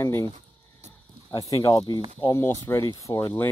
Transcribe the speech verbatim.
landing. I think I'll be almost ready for landing.